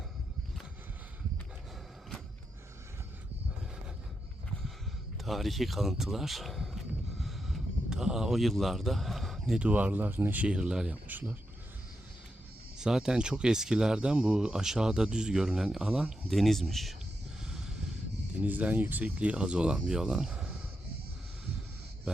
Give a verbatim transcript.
Tarihi kalıntılar. Ta o yıllarda ne duvarlar ne şehirler yapmışlar. Zaten çok eskilerden bu aşağıda düz görünen alan denizmiş. Denizden yüksekliği az olan bir alan.